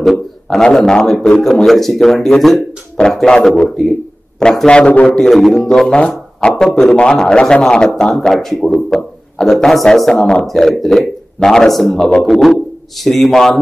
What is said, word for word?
அதனால நாம இப்ப இருக்க முயற்சிக்க வேண்டியது பிரஹ்லாத கோட்டியில். பிரஹ்லாத கோட்டியில இருந்தோம்னா அப்ப பெருமான் அழகனாகத்தான் காட்சி கொடுப்பான். அதத்தான் சஹஸ்ரநாமாத்தியாயத்திலே நாரசிம்ம வபு ஸ்ரீமான்